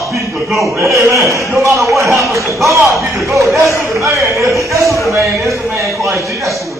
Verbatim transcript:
be the glory. Amen. No matter what happens, to God be the glory. That's who the man is. That's who the man is. The man Christ Jesus. That's who